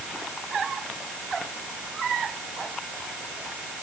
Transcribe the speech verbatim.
(no speech)